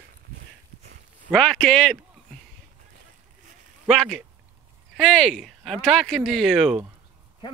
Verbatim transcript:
Rocket! Rocket! Hey, I'm talking to you.